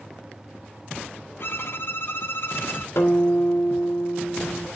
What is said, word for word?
(no speech)